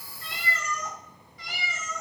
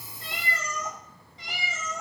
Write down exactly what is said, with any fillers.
(no speech)